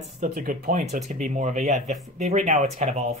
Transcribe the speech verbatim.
That's, that's a good point. So it's going to be more of a, yeah, the, they, right now it's kind of all